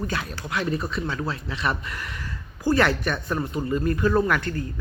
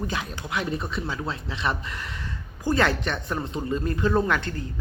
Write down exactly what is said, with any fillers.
ผู้ใหญ่เพราะไพ่ใบนี้ก็ขึ้นมาด้วยนะครับผู้ใหญ่จะสนับสนุนหรือมีเพื่อนร่วมงานที่ดี